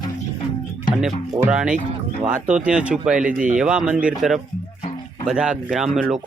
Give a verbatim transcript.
અને પૌરાણિક વાતો ત્યાં છુપાયેલી છે. એવા મંદિર તરફ બધા ગ્રામ્ય લોકો